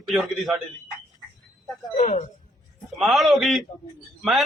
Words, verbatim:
ਬਜ਼ੁਰਗ ਦੀ ਸਾਡੇ ਦੀ ਕਮਾਲ ਹੋ ਗਈ। ਮੈਂ